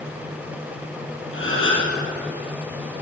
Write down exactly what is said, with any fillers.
(no speech)